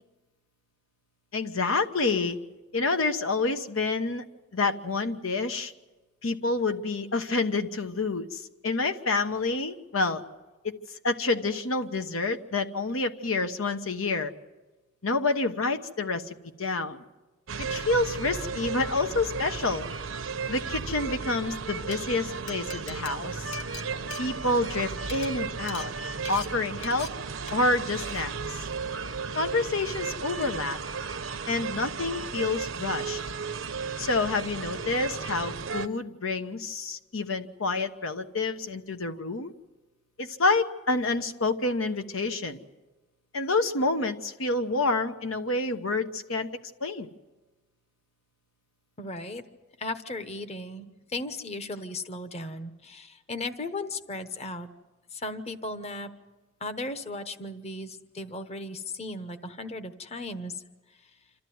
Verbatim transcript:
Exactly. You know, there's always been that one dish people would be offended to lose. In my family, well, it's a traditional dessert that only appears once a year. Nobody writes the recipe down, which feels risky but also special. The kitchen becomes the busiest place in the house. People drift in and out, offering help or just snacks. Conversations overlap, and nothing feels rushed. So, have you noticed how food brings even quiet relatives into the room? It's like an unspoken invitation. And those moments feel warm in a way words can't explain. Right? After eating, things usually slow down and everyone spreads out. Some people nap, others watch movies they've already seen like a hundred of times.